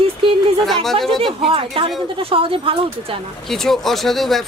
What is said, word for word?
Skin disease একবার যদি হয় তাহলে কিন্তু এটা সহজে ভালো হতে চায় না। কিছু অসাধু